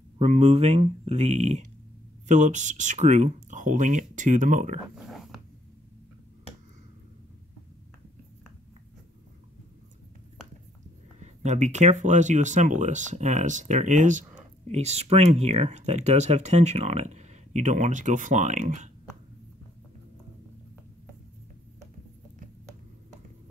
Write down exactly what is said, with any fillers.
removing the Phillips screw holding it to the motor. Now be careful as you assemble this, as there is a spring here that does have tension on it. You don't want it to go flying.